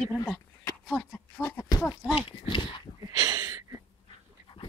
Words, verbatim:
Sì, pronta? Forza, forza, forza, vai!